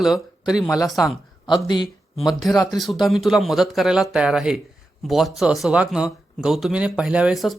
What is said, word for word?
तरी मला सांग, अगदी मध्यरात्रीसुद्धा मी तुला मदत करायला तयार आहे. बॉसचं असं वागणं गौतमीने पहिल्या वेळेसच